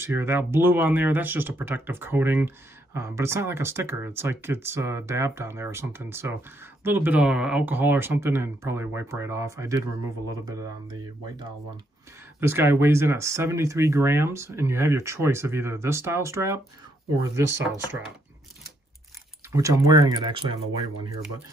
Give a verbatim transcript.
here. That blue on there, that's just a protective coating, uh, but it's not like a sticker. It's like it's uh, dabbed on there or something. So a little bit of alcohol or something and probably wipe right off. I did remove a little bit on the White Doll one. This guy weighs in at seventy-three grams, and you have your choice of either this style strap or this style strap, which I'm wearing it actually on the white one here, but